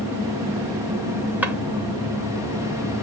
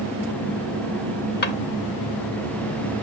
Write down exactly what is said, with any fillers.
(no speech)